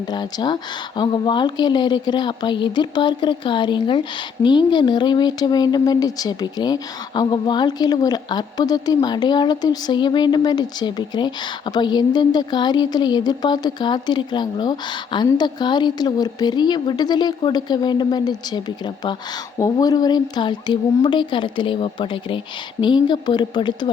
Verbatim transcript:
ராஜா அவங்க வாழ்க்கையில் இருக்கிற அப்பா எதிர்பார்க்கிற காரியங்கள் நீங்கள் நிறைவேற்ற வேண்டும் என்று ஜெபிக்கிறேன். அவங்க வாழ்க்கையில் ஒரு அற்புதத்தையும் அடையாளத்தையும் செய்ய வேண்டும் என்று ஜெபிக்கிறேன். அப்பா எந்தெந்த காரியத்தில் எதிர்பார்த்து காத்திருக்கிறாங்களோ அந்த காரியத்தில் ஒரு பெரிய விடுதலை கொடுக்க வேண்டும் என்று ஜெபிக்கிறேன்ப்பா. ஒவ்வொருவரையும் தாழ்த்தி உம்முடைய கரத்திலே ஒப்படைக்கிறேன். நீங்கள் பொறுப்படுத்தி